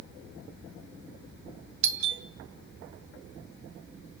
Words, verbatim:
(no speech)